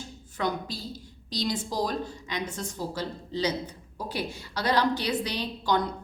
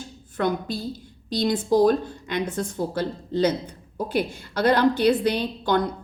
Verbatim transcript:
from P, P means pole and this is focal length. Okay, अगर हम case दें